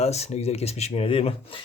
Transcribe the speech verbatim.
Ne güzel kesmişim yine, değil mi?